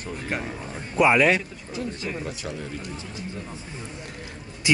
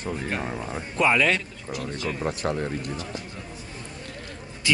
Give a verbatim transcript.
Quale? Quello col bracciale rigido.